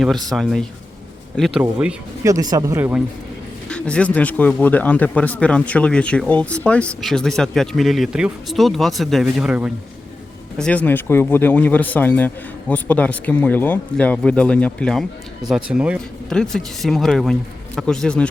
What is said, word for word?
Універсальний. Літровий. п'ятдесят гривень. Зі знижкою буде антиперспірант чоловічий Old Spice шістдесят п'ять мілілітрів, сто двадцять дев'ять гривень. Зі знижкою буде універсальне господарське мило для видалення плям за ціною тридцять сім гривень. Також зі знижкою